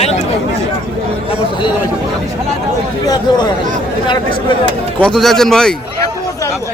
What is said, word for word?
কত যাচ্ছেন ভাই?